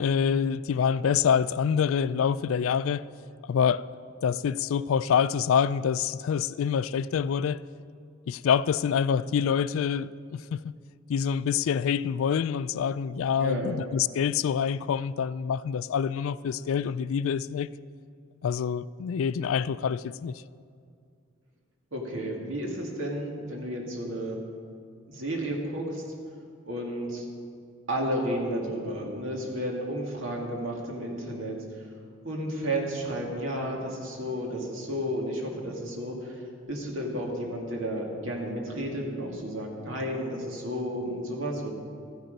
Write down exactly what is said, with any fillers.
Äh, die waren besser als andere im Laufe der Jahre, aber das jetzt so pauschal zu sagen, dass das immer schlechter wurde, ich glaube, das sind einfach die Leute, die so 'n bisschen haten wollen und sagen: „Ja, wenn dann Ja. das Geld so reinkommt, dann machen das alle nur noch fürs Geld und die Liebe ist weg.“ Also, ne, den Eindruck hatte ich jetzt nicht. Okay, wie ist es denn, wenn du jetzt so 'ne Serie guckst und alle reden da drüber, ne? Es werden Umfragen gemacht im Internet und Fans schreiben: „Ja, das ist so, das ist so und ich hoffe, das ist so.“ Bist du da überhaupt jemand, der da gerne mitredet und auch so sagt: „Nein, das ist so“ und so was?